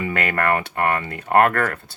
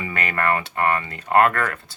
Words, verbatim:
may mount on the auger if it's